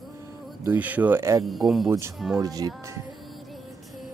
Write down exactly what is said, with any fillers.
দুইশো এক গম্বুজ মসজিদ।